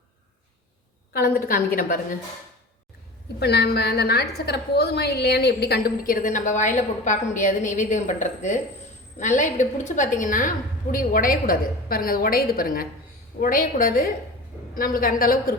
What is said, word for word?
கலந்துட்டு காமிக்கிறேன் பாருங்கள். இப்போ நம்ம அந்த நாட்டு சக்கரை போதுமா இல்லையான்னு எப்படி கண்டுபிடிக்கிறது? நம்ம வாயில் போட்டு பார்க்க முடியாது நைவேத்தியம் பண்ணுறதுக்கு. நல்லா இப்படி பிடிச்சி பார்த்தீங்கன்னா புடி உடையக்கூடாது பாருங்கள், அது உடையுது பாருங்கள், உடையக்கூடாது. நம்மளுக்கு அந்த அளவுக்கு